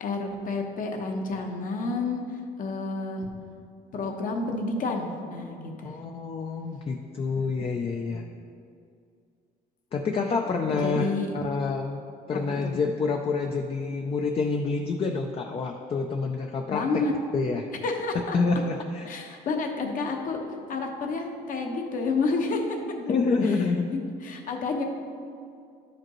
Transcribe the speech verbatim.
R P P rancangan, eee, program pendidikan, nah gitu. Oh gitu, ya ya ya. Tapi Kakak pernah, Jadi eee, apa pernah tuh? ja pura-pura jadi murid yang nyebelin juga dong, Kak, waktu temen Kakak praktek Banget. gitu ya? Banget kan, Kak, aku karakternya kayak gitu emang. Agak nyeb